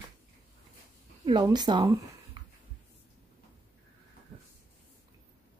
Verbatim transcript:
หลุมสอง